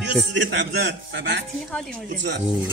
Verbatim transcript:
一个磁铁打不着，拜拜。挺好的，我觉得。嗯。